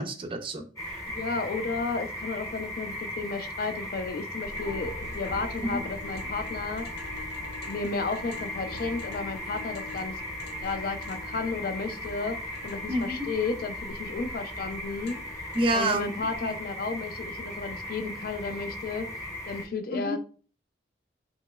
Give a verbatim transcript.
meinst du dazu? Ja, oder es kann auch sein, dass man sich deswegen mehr streitet, weil wenn ich zum Beispiel die Erwartung habe, dass mein Partner mir mehr Aufmerksamkeit schenkt, aber mein Partner das gar nicht gerade, sag ich mal, kann oder möchte und das nicht mhm. versteht, dann fühle ich mich unverstanden. Ja. Oder wenn mein Partner halt mehr Raum möchte und ich das aber nicht geben kann oder möchte, dann fühlt er